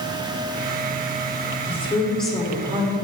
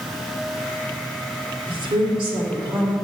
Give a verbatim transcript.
Through his like a pump.